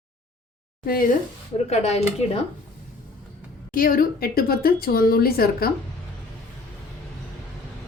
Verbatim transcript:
ഇത് ഒരു കടായിലേക്ക് ഇടാം. ഒരു എട്ട് പത്ത് ചുവന്നുള്ളി ചേർക്കാം.